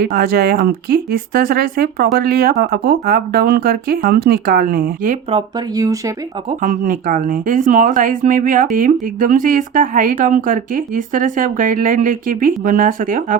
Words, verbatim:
आ जाए हम की। इस तरह से प्रॉपरली आप आपको अप डाउन करके हम निकालने हैं। ये प्रॉपर यू शेप पे आपको हम निकालने हैं। स्मॉल साइज में भी आप सेम एकदम से इसका हाइट कम करके इस तरह से आप गाइडलाइन लेके भी बना सकते हो। आप